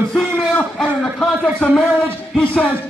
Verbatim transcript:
female, and in the context of marriage, he says,